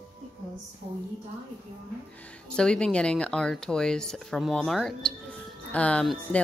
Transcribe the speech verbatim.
Because he died, Your Honor. So we've been getting our toys from Walmart. Um, they